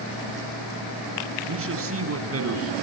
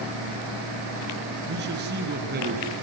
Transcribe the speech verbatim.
We shall see what follows.